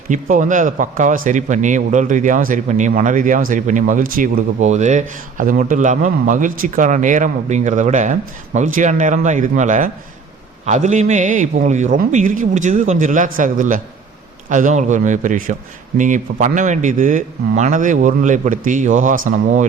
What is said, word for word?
இப்போ வந்து அதை பக்காவாக சரி பண்ணி உடல் ரீதியாகவும் சரி பண்ணி மன ரீதியாகவும் சரி பண்ணி மகிழ்ச்சியை கொடுக்க போகுது. அது மட்டும் இல்லாமல் மகிழ்ச்சிக்கான நேரம் அப்படிங்கிறத விட மகிழ்ச்சியான நேரம் தான் இதுக்கு மேலே. அதுலேயுமே இப்போ உங்களுக்கு ரொம்ப இறுக்கி பிடிச்சது கொஞ்சம் ரிலாக்ஸ் ஆகுது இல்லை, அதுதான் உங்களுக்கு ஒரு மிகப்பெரிய விஷயம். நீங்கள் இப்போ பண்ண வேண்டியது மனதை ஒருநிலைப்படுத்தி யோகாசனமோ